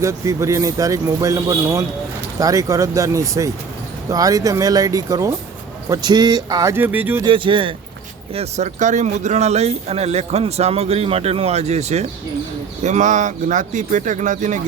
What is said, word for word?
Fee ભર્યાની તારીખ, mobile number, નોંધ, તારીખ, અરજદારની સહી. તો આ રીતે મેલ આઈડી કરવો. પછી આજે બીજું જે છે એ સરકારી મુદ્રણાલય અને લેખન સામગ્રી માટેનું આ જે છે એમાં જ્ઞાતિ, પેટા જ્ઞાતિને